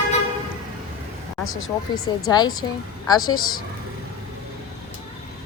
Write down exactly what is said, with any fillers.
આશીષ ઓફિસે જાય છે. આશીષ